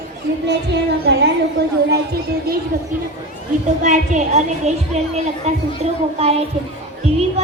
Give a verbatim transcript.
યુગલેશ્વરમાં ઘણા લોકો જોડાય છે. તેઓ દેશભક્તિના ગીતો ગાય છે અને દેશપ્રેમને લગતા સૂત્રો પોકારે છે. ટીવી પર